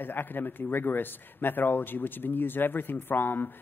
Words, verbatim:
academically rigorous methodology, which has been used at everything from